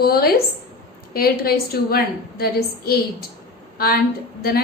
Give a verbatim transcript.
four is eight raised to one, that is eight. And the next